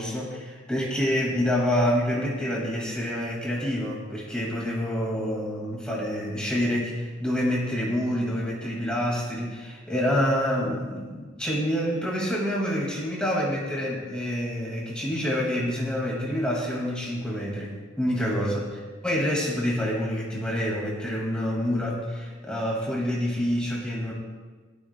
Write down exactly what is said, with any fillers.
perché mi dava mi permetteva di essere creativo, perché potevo fare scegliere dove mettere i muri, dove mettere i pilastri. Era cioè il mio il professore l'unica cosa che ci limitava è mettere ehm, che ci diceva che bisognava mettere i pilastri ogni cinque metri, unica cosa. Poi il resto potevi fare quello che ti pareva, mettere un muro a fuori l'edificio che non